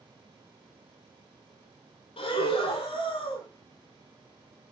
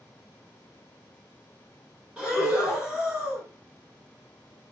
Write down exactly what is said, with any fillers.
(no speech)